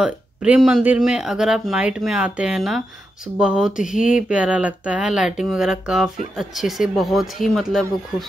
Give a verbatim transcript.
प्रेम मंदिर में अगर आप नाइट में आते हैं ना तो बहुत ही प्यारा लगता है। लाइटिंग वगैरह काफ़ी अच्छे से, बहुत ही मतलब खूब